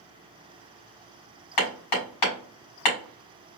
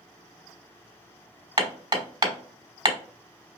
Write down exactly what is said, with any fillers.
(no speech)